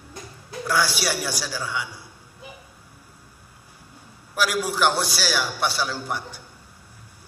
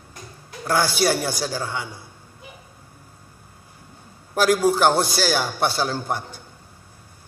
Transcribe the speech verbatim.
Rahasianya sederhana. Mari buka Hosea pasal empat.